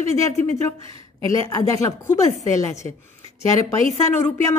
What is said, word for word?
વિદ્યાર્થી મિત્રો એટલે આ દાખલા ખૂબ જ સહેલા છે. જ્યારે પૈસાનો રૂપિયામાં